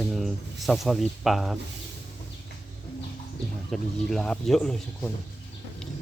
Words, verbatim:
เป็นซาฟารีปาร์คจะมียีราฟเยอะเลยทุกคน